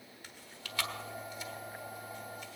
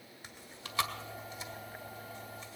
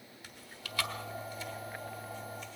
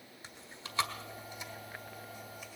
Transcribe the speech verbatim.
(no speech)